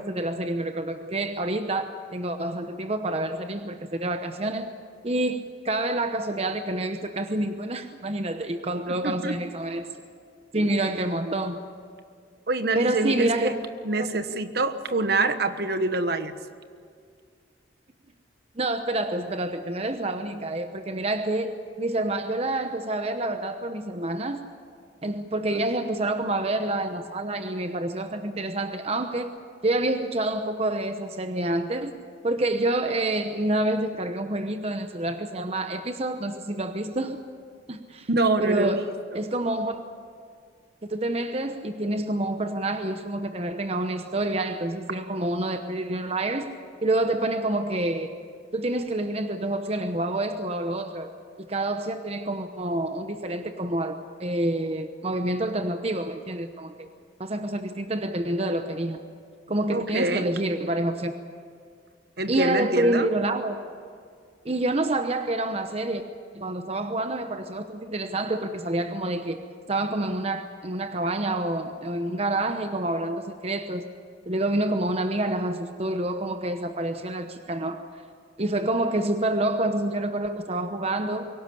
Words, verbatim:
de la serie, me recuerdo que ahorita tengo bastante tiempo para ver series porque estoy de vacaciones y cabe la casualidad de que no he visto casi ninguna, imagínate, y con, luego cuando estoy en exámenes, sí miro aquel montón. Uy, Nani, pero sí, mira que... necesito funar a Pretty Little Liars. No, espérate, espérate, que no eres la única, ¿eh? Porque mira que mis hermanas, yo la empecé a ver, la verdad, por mis hermanas, en, porque ellas empezaron como a verla en la sala y me pareció bastante interesante, aunque yo ya había escuchado un poco de esa serie antes, porque yo eh, una vez descargué un jueguito en el celular que se llama Episode, no sé si lo has visto. No, no, no. Es como un juego que tú te metes y tienes como un personaje y es como que te meten a una historia, entonces tienen como uno de Pretty Little Liars y luego te ponen como que tú tienes que elegir entre dos opciones, o hago esto o hago lo otro, y cada opción tiene como, como un diferente como eh, movimiento alternativo, ¿me entiendes? Como que pasan cosas distintas dependiendo de lo que elijas, como que okay. tienes que elegir varias opciones. Entiendo, y entiendo. Y yo no sabía que era una serie. Cuando estaba jugando me pareció bastante interesante porque salía como de que estaban como en una, en una cabaña o, o en un garaje como hablando secretos. Y luego vino como una amiga, las asustó y luego como que desapareció la chica, ¿no? Y fue como que súper loco, entonces yo recuerdo que estaba jugando